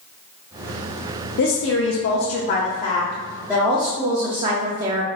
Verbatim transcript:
This theory is bolstered by the fact that all schools of psychotherapy